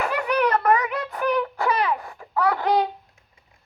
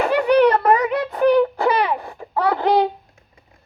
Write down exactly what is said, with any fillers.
This is the emergency test of the